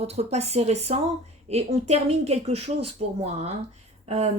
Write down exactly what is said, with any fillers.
votre passé récent et on termine quelque chose pour moi. Hein. Euh,